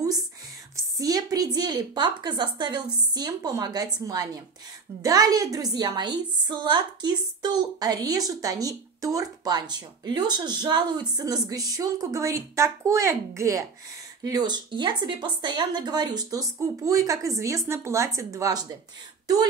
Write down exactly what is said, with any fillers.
все пределы. Папка заставил всем помогать маме. Далее, друзья мои, сладкий стол. Режут они торт Панчо. Леша жалуется на сгущенку, говорит, такое г. Леш, я тебе постоянно говорю, что скупой, как известно, платит дважды. То